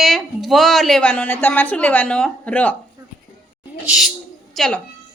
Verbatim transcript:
વ લેવાનો ને તમારે શું લેવાનો ર. ચલો